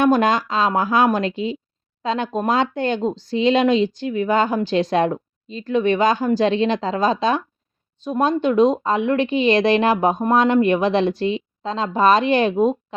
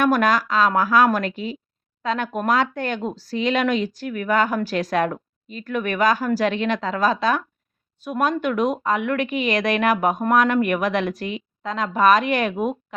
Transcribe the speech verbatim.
దినమున ఆ మహామునికి తన కుమార్తెయగు శీలను ఇచ్చి వివాహం చేశాడు. ఇట్లు వివాహం జరిగిన తర్వాత సుమంతుడు అల్లుడికి ఏదైనా బహుమానం ఇవ్వదలిచి తన భార్యయగు